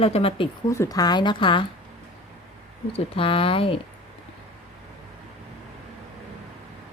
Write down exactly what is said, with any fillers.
เราจะมาติดคู่สุดท้ายนะคะคู่สุดท้าย